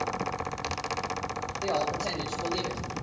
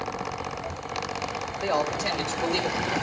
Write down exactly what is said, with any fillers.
They all pretended to believe it.